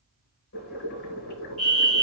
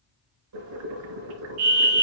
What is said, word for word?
(no speech)